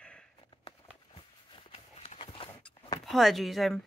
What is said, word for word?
Apologies, I'm